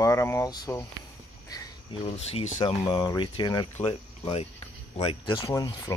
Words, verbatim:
Bottom also you will see some uh, retainer clip like like this one from